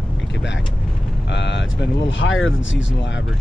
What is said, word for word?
in Quebec. Uh, it's been a little higher than seasonal average